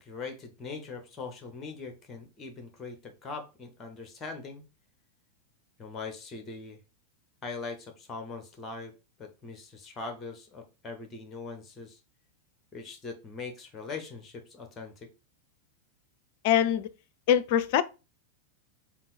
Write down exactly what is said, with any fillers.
curated nature of social media can even create a gap in understanding. You might see the highlights of someone's life but miss the struggles of everyday nuances, which that makes relationships authentic. And imperfect